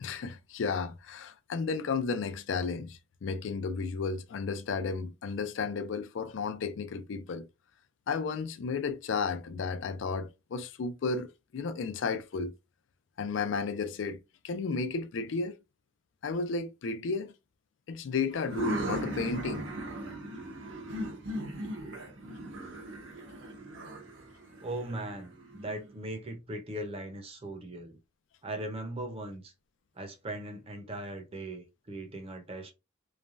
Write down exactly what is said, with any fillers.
Yeah, and then comes the next challenge, making the visuals understandable understandable for non-technical people. I once made a chart that I thought was super, you know, insightful, and my manager said, "Can you make it prettier?" I was like, "Prettier? It's data, dude, not a painting." Oh man, that make it prettier line is so real. I remember once I spent an entire day creating a dash